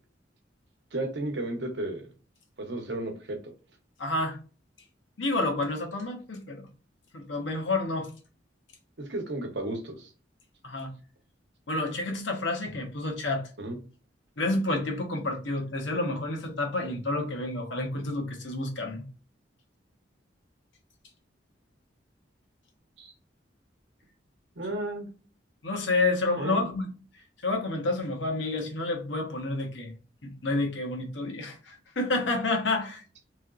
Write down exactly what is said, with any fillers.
Ya técnicamente te puedes hacer un objeto. Ajá. Digo, lo cual no está tan mal, pues, pero, pero mejor no. Es que es como que para gustos. Ajá. Bueno, chécate esta frase que me puso chat. Uh-huh. Gracias por el tiempo compartido. Te deseo lo mejor en esta etapa y en todo lo que venga. Ojalá encuentres lo que estés buscando. Ah. No sé, se lo, uh-huh. lo, se lo voy a comentar a su mejor amiga. Si no, le voy a poner de que no hay de qué bonito día.